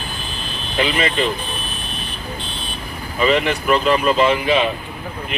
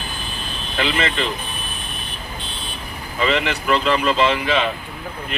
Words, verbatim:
helmet awareness ప్రోగ్రాంలో భాగంగా